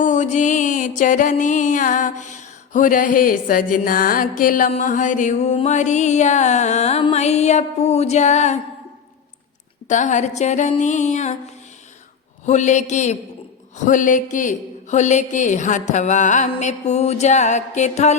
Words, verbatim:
जी चरनिया हो रहे सजना के लमहरी उमरिया मैया पूजा तहर चरनिया होले की होले की होले की हाथवा में पूजा के थल